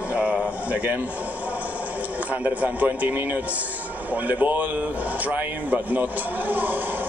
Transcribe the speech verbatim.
uh, the game. one hundred twenty minutes on the ball, trying, but not